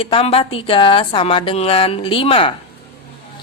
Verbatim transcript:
Tambah tiga sama dengan lima.